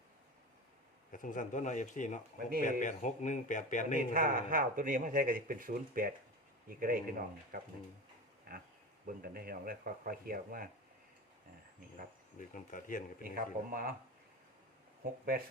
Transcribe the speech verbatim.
กระทุ่งสั้นตัวน้อยเอฟซีเนาะวันนี้แปดแปดหกหนึ่งแปดแปดหนึ่งถ้าห้าวตัวนี้ไม่ใช่ก็จะเป็นศูนย์แปดอีกก็ได้พี่น้องครับอ่ะเบิ่งกันได้พี่น้องแล้วค่อยๆเคลียร์ว่าอ่านี่ครับหรือคำตาเทียนก็เป็นนี่ครับผมมาหกแปด